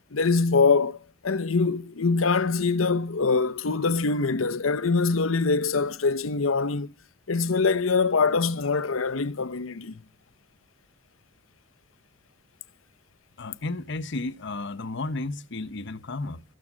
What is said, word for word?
There is fog, and you you can't see the uh, through the few meters. Everyone slowly wakes up, stretching, yawning. It's feel like you're a part of small traveling community. Uh, in A C, uh, the mornings feel even calmer.